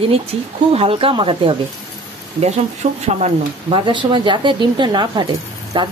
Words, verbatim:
নিচ্ছি, খুব হালকা মাখাতে হবে, বেসন খুব সামান্য, ভাজার সময় যাতে ডিমটা না ফাটে